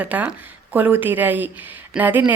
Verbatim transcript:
కొలువు తీరాయి. నది